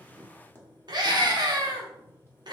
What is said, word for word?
(no speech)